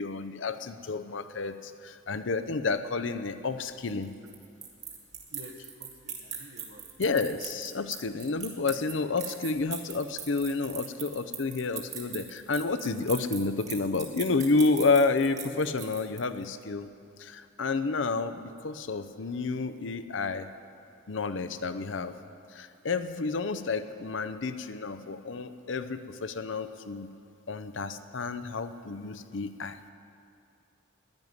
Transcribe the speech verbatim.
on the active job market, and there are things that are calling the upskilling. Yes, okay, I didn't hear about that. Yes, upskilling. You know, people are saying, no, upskill, you have to upskill, you know, upskill, upskill here, upskill there. And what is the upskilling they're talking about? You know, you are a professional, you have a skill. And now, because of new A I knowledge that we have, every it's almost like mandatory now for on, every professional to understand how to use A I.